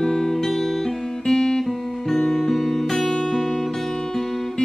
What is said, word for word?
(no speech)